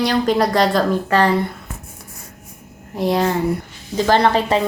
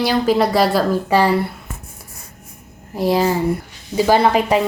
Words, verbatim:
yung pinagagamitan. Ayan. Diba nakita niyo?